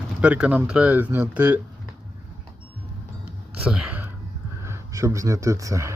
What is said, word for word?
Тепер нам треба зняти це, щоб зняти це.